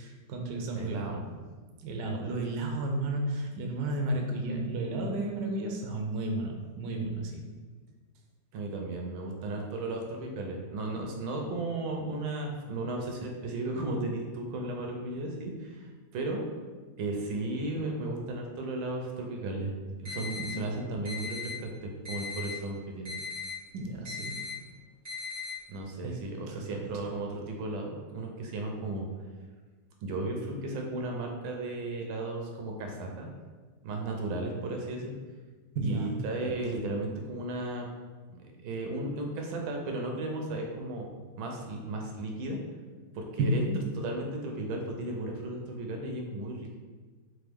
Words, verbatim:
construcción privada. Helado, los helados, hermano, los hermanos de maracuyá, los helados de maracuyá son muy buenos, muy buenos, sí. A mí también me gustan harto los helados tropicales. No, no, no como una, no una obsesión específica como tenés tú con la maracuyá, sí, pero eh, sí me, me gustan harto los helados tropicales. Son, se me hacen también muy refrescantes, como el por el sabor que tienen. Ya, sí. No sé si, o sea, si has probado como otro tipo de helado, unos que se llaman como Yogurfruit, que sacó una marca de helados como casata, más naturales por así decir, y ya. Trae literalmente como una, eh, un, un casata, pero no cremosa, es como más, más líquida, porque esto es totalmente tropical, no tiene puras frutas tropicales y es muy rico.